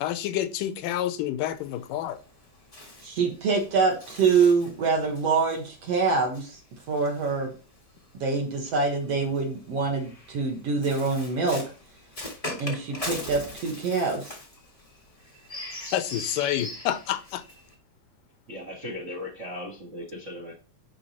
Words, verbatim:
How'd she get two cows in the back of a car? She picked up two rather large calves for her. They decided they would wanted to do their own milk, and she picked up two calves. That's insane. Yeah, I figured they were cows, and they just anyway.